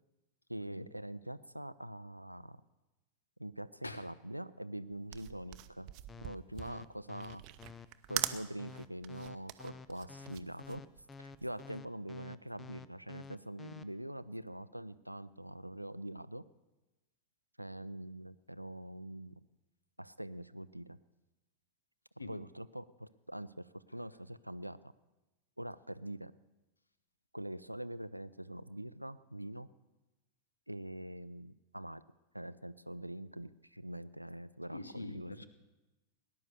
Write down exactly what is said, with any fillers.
E era in piazza a in piazza Italia e avevi un libro scritto una cosa io avevo era io dietro una volta ogni tanto, ma proprio di lato, ehm, ero mm, astemio sportive. Ma poi purtroppo, pur- anzi per fortuna questa cosa è cambiata. Ora per dire, quelle che sono le mie preferenze sono birra, vino e mm, amari, cioè nel senso drink per, per mettere Sì, sì, per-